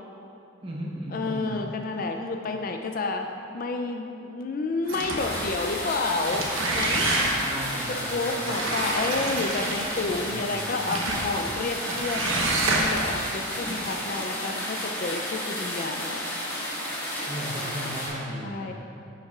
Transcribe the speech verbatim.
อือฮึเออก็นั่นแหละก็คือไปไหนก็จะไม่ไม่โดดเดี่ยวหรือเปล่าจะโค้งหรือว่าเออหรือแบบตู่มีอะไรก็เอาอ่อนเรียกเพื่อนไปขึ้นพักเราแล้วกันถ้าจะเจอผู้ปริญญาใช่